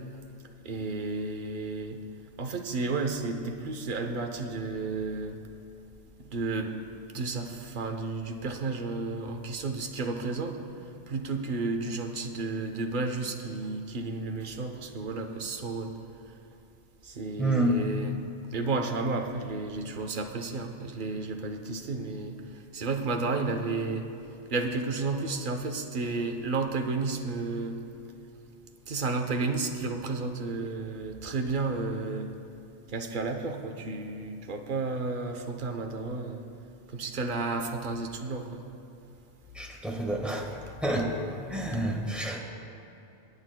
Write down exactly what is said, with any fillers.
Et en fait, c'est, ouais, c'était plus admiratif de, de, de sa, fin, du, du personnage en question, de ce qu'il représente, plutôt que du gentil de, de base juste qui, qui élimine le méchant, parce que voilà, c'est son rôle. C'est... Mm. Mais bon, Acharama, après, je l'ai, j'ai toujours aussi apprécié, hein. Je ne l'ai pas détesté, mais c'est vrai que Madara, il avait, il avait quelque chose en plus. C'était, en fait, c'était l'antagonisme. Tu sais, c'est un antagoniste qui représente euh, très bien, euh, qui inspire la peur, quoi. Tu ne vas pas affronter un Madara euh, comme si tu allais affronter un Zetsu blanc, quoi. Je suis tout à fait d'accord.